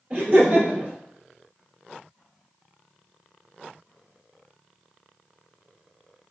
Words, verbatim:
(no speech)